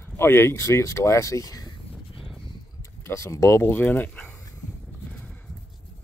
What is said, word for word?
Oh yeah, you can see it's glassy. Got some bubbles in it.